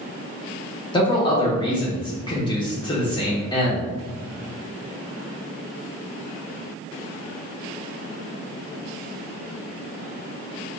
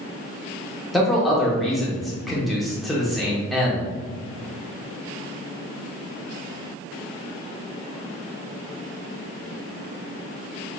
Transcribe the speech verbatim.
Several other reasons conduce to the same end.